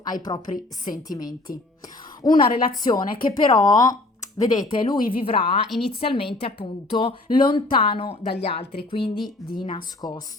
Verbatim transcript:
ai propri sentimenti. Una relazione che però, vedete, lui vivrà inizialmente appunto lontano dagli altri, quindi di nascosto.